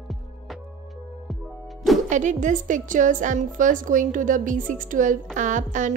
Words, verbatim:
To edit these pictures, I'm first going to the B six twelve app and